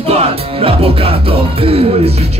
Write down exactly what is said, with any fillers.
Pal na bogato. Moje życie